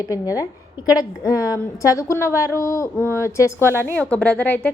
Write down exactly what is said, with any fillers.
అయిపోయింది కదా. ఇక్కడ చదువుకున్న వారు చేసుకోవాలని ఒక బ్రదర్ అయితే